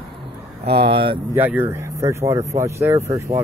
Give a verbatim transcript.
Uh, you got your freshwater flush there, freshwater